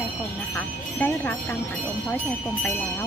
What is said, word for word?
แชกงนะคะได้รับกังหันองค์พ่อแชกงไปแล้ว